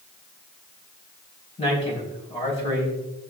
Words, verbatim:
nineteen, R three,